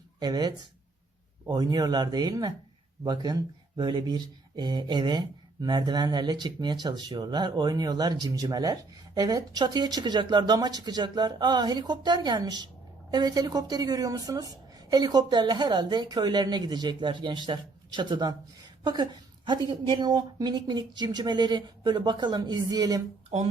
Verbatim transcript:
Evet, oynuyorlar değil mi? Bakın böyle bir e, eve merdivenlerle çıkmaya çalışıyorlar. Oynuyorlar cimcimeler. Evet, çatıya çıkacaklar, dama çıkacaklar. Aa, helikopter gelmiş. Evet, helikopteri görüyor musunuz? Helikopterle herhalde köylerine gidecekler gençler çatıdan. Bakın hadi gelin o minik minik cimcimeleri böyle bakalım, izleyelim. Onlar